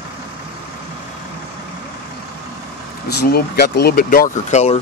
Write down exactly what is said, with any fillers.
This is a little, got the little bit darker color.